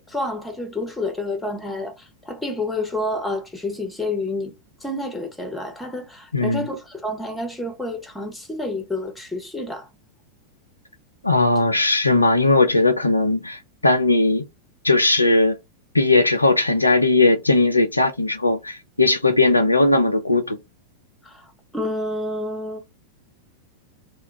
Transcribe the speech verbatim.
状态，就是独处的这个状态，它并不会说呃只是仅限于你现在这个阶段，它的人生独处的状态应该是会长期的一个持续的。呃，是吗？因为我觉得可能当你就是毕业之后成家立业，建立自己家庭之后，也许会变得没有那么的孤独。嗯，